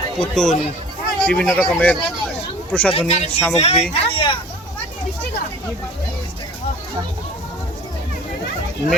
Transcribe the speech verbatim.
পুতুল, বিভিন্ন রকমের প্রসাধনী সামগ্রী,